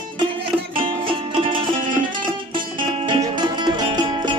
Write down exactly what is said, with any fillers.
(no speech)